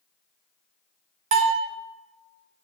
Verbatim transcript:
(no speech)